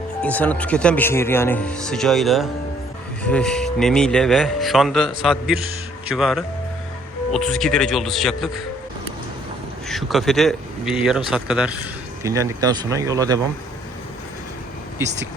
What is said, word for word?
insanı tüketen bir şehir yani, sıcağıyla ve nemiyle. Ve şu anda saat bir civarı, otuz iki derece oldu sıcaklık. Şu kafede bir yarım saat kadar dinlendikten sonra yola devam. İstiklal